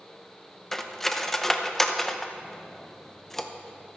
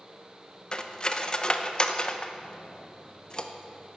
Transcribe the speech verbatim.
(no speech)